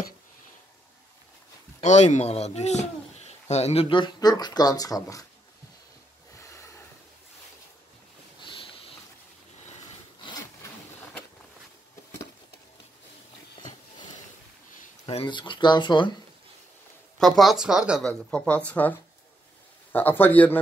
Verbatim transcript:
Ay malades. Hə, indi dur, dur qurtqanı çıxardıq. Hə, indi qurtqanı soyun. Papağı çıxart əvvəldə, papağı çıxart. Hə, apar yerinə